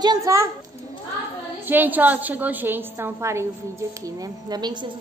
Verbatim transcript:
Pode entrar. Gente, ó, chegou gente, então parei o vídeo aqui, né? Ainda bem que vocês